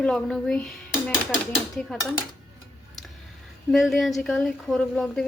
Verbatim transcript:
Vlog ਨੂੰ ਵੀ ਮੈਂ ਕਰਦੀ ਹਾਂ ਇੱਥੇ ਖਤਮ। ਮਿਲਦੇ ਹਾਂ ਜੀ ਕੱਲ੍ਹ ਇੱਕ ਹੋਰ ਵਲੌਗ ਦੇ